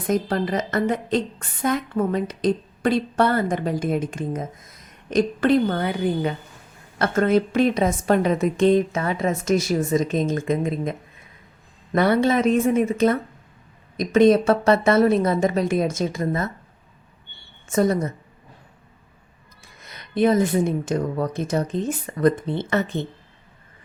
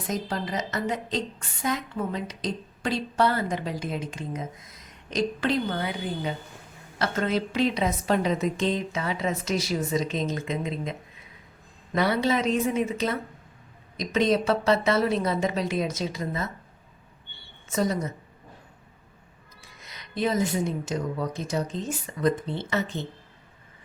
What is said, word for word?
Decide பண்ணுற அந்த exact moment எப்படிப்பா அந்தர் பெல்ட்டி அடிக்கிறீங்க, எப்படி மாறுறீங்க, அப்புறம் எப்படி ட்ரஸ்ட் பண்ணுறது, கேட்டால் ட்ரஸ்ட் இஷ்யூஸ் இருக்குது எங்களுக்குங்கிறீங்க. நாங்களா ரீசன் இதுக்கெலாம்? இப்படி எப்போ பார்த்தாலும் நீங்கள் அந்தர் பெல்ட்டி அடிச்சுக்கிட்டு இருந்தா சொல்லுங்கள். You're listening to Walkie Talkies with me, Aki.